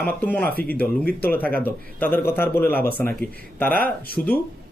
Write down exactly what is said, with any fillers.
আমার তো মুনাফিকি দল, লুঙ্গির তলে থাকা দল, তাদের কথা আর বলে লাভ আছে নাকি? তারা শুধু